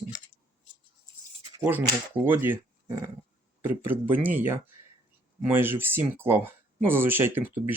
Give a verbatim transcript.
Кожного в колоді при придбанні я майже всім клав. Ну, зазвичай тим, хто більш